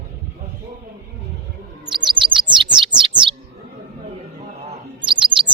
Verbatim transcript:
(no speech)